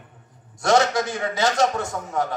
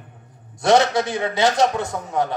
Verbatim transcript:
जर कधी रडण्याचा प्रसंग आला